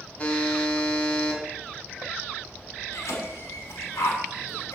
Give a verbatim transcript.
(no speech)